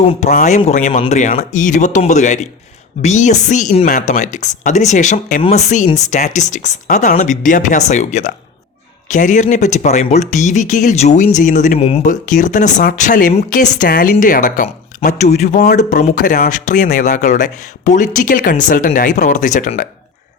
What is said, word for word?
ഏറ്റവും പ്രായം കുറഞ്ഞ മന്ത്രിയാണ് ഈ ഇരുപത്തൊമ്പതുകാരി. B S C in mathematics, അതിനുശേഷം M S C in statistics, അതാണ് വിദ്യാഭ്യാസ യോഗ്യത. കരിയറിനെ പറ്റി പറയുമ്പോൾ ടി വി കെയിൽ ജോയിൻ ചെയ്യുന്നതിന് മുമ്പ് കീർത്തന സാക്ഷാൽ എം കെ സ്റ്റാലിൻ്റെ അടക്കം മറ്റൊരുപാട് പ്രമുഖ രാഷ്ട്രീയ നേതാക്കളുടെ പൊളിറ്റിക്കൽ കൺസൾട്ടൻ്റായി പ്രവർത്തിച്ചിട്ടുണ്ട്.